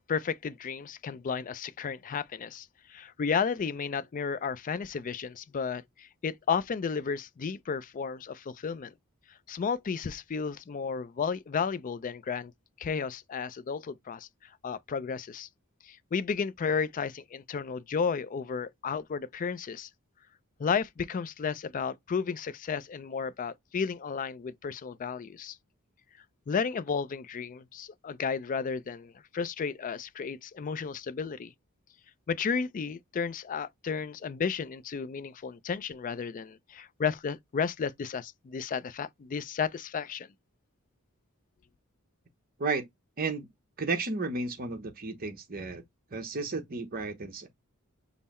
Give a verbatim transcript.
Perfected dreams can blind us to current happiness. Reality may not mirror our fantasy visions, but it often delivers deeper forms of fulfillment. Small pieces feel more val- valuable than grand chaos as adulthood pros- uh, progresses. We begin prioritizing internal joy over outward appearances. Life becomes less about proving success and more about feeling aligned with personal values. Letting evolving dreams a guide rather than frustrate us creates emotional stability. Maturity turns out, turns ambition into meaningful intention rather than restless, restless disas- dissatisfa- dissatisfaction. Right. And connection remains one of the few things that consistently brightens